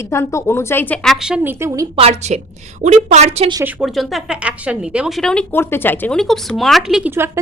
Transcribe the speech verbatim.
সিদ্ধান্ত অনুযায়ী যে অ্যাকশন নিতে উনি পারছেন উনি পারছেন শেষ পর্যন্ত একটা অ্যাকশন নিতে, এবং সেটা উনি করতে চাইছেন। উনি খুব স্মার্টলি কিছু একটা